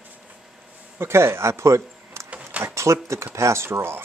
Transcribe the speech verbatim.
Okay, I put, I clipped the capacitor off.